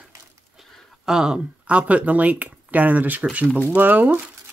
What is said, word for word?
Um, I'll put the link down in the description below